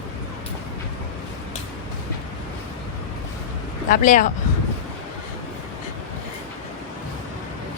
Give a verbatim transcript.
รับแล้ว